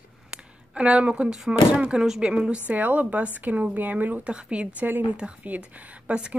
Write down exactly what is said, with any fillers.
انا لما كنت في مصر ما كانوش بيعملوا سيل، بس كانوا بيعملوا تخفيض، سيل يعني تخفيض، بس